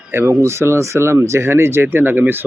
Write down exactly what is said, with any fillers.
এবং হুজুর সাল্লাল্লাহু আলাইহি ওয়াসাল্লাম যেখানেই যেতেন আগে